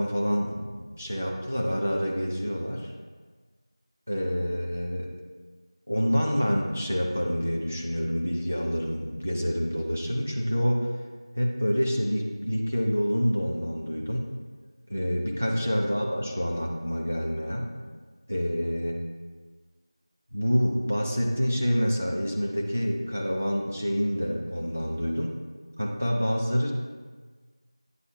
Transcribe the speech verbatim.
falan şey yaptılar, ara ara geziyorlar. Ee, ondan ben şey yaparım diye düşünüyorum, bilgi alırım, gezerim, dolaşırım. Çünkü o hep böyle işte Lik- Likya yolunu da ondan duydum. Ee, birkaç yer daha var şu an aklıma gelmeyen. Ee, Bu bahsettiğin şey mesela İzmir'deki karavan şeyini de ondan duydum. Hatta bazıları